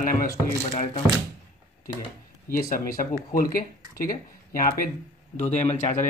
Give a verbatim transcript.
मैं उसको भी बता देता हूँ। ठीक है, ये सब मैं सबको खोल के, ठीक है, यहाँ पे दो दो एम एल चार्जर